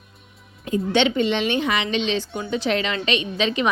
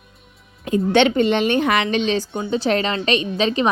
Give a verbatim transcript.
ఇద్దరు పిల్లల్ని హ్యాండిల్ చేసుకుంటూ చేయడం అంటే ఇద్దరికి